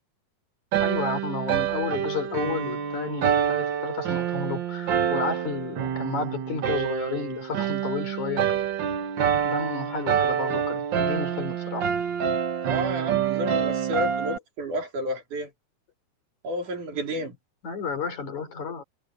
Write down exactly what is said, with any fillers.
ايوه يا عم، هو من اول الجزء الاول والثاني والثالث، الثلاثه سمعتهم له. وعارف ال... كان معاه بنتين كده صغيرين لسانهم طويل شويه وكان دمه حلو كده برضه، كان عاجبني الفيلم بصراحه. اه يا عم، فيلم بس دلوقتي كل واحدة لوحدين، هو فيلم قديم. ايوه يا باشا، دلوقتي خلاص.